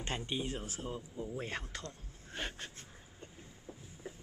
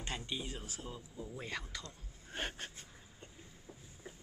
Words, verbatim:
看第一首的时候，我胃好痛。